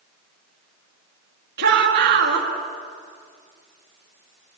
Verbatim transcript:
Come on!